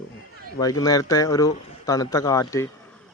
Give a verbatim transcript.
വൈകുന്നേരത്തെ ഒരു തണുത്ത കാറ്റ്